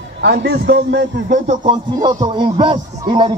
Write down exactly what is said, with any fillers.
And this government is going to continue to invest in education.